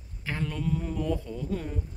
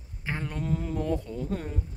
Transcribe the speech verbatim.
อารมณ์โมโห